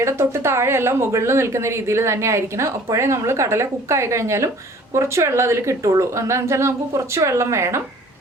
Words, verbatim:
ഇവിടെ തൊട്ട് താഴെയല്ല മുകളിൽ നിൽക്കുന്ന രീതിയിൽ തന്നെ ആയിരിക്കണം. അപ്പോഴേ നമ്മൾ കടല കുക്കായി കഴിഞ്ഞാലും കുറച്ച് വെള്ളം അതിൽ കിട്ടുള്ളൂ. എന്താണെന്ന് വെച്ചാൽ നമുക്ക് കുറച്ച് വെള്ളം വേണം.